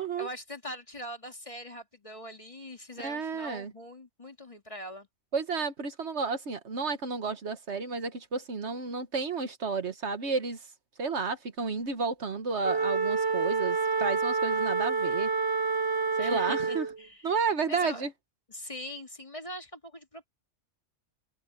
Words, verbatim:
Eu acho que tentaram tirar ela da série rapidão ali e fizeram um final É. ruim, muito ruim pra ela. Pois é, por isso que eu não gosto. Assim, não é que eu não gosto da série, mas é que, tipo assim, não, não tem uma história, sabe? Eles, sei lá, ficam indo e voltando a, a algumas coisas, traz umas coisas nada a ver, sei lá. Não é Mas eu, verdade? sim, sim, mas eu acho que é um pouco de